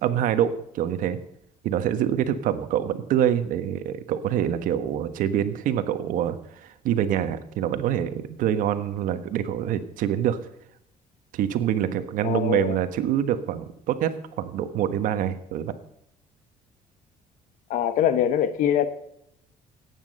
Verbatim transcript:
âm hai độ kiểu như thế, thì nó sẽ giữ cái thực phẩm của cậu vẫn tươi để cậu có thể là kiểu chế biến khi mà cậu ờ, đi về nhà thì nó vẫn có thể tươi ngon, là để cậu có thể chế biến được. Thì trung bình là cái ngăn đông mềm là trữ được khoảng tốt nhất khoảng độ một đến ba ngày ở bạn. À, tức là nếu nó là chia ra